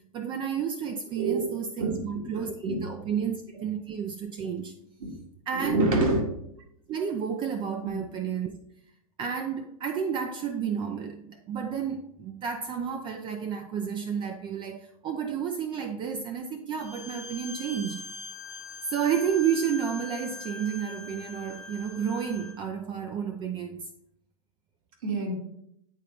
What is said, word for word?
But when I used to experience those things more closely, the opinions definitely used to change. And very vocal about my opinions. And I think that should be normal. But then that somehow felt like an acquisition that we were like, oh, but you were saying like this. And I said, yeah, but my opinion changed. So I think we should normalize changing our opinion or, you know, growing out of our own opinions. Yeah,